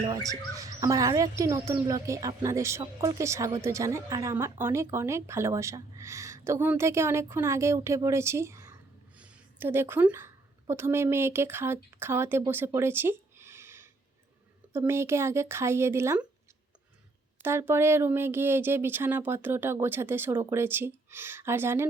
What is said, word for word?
ভালো আছি। আমার আরও একটি নতুন ব্লগে আপনাদের সকলকে স্বাগত জানাই আর আমার অনেক অনেক ভালোবাসা। তো ঘুম থেকে অনেকক্ষণ আগে উঠে পড়েছি। তো দেখুন, প্রথমে মেয়েকে খাওয়া খাওয়াতে বসে পড়েছি। তো মেয়েকে আগে খাইয়ে দিলাম, তারপরে রুমে গিয়ে এই যে বিছানাপত্রটা গোছাতে শুরু করেছি। আর জানেন